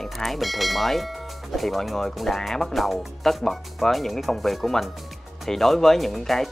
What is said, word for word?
trạng thái bình thường mới thì mọi người cũng đã bắt đầu tất bật với những cái công việc của mình. Thì đối với những cái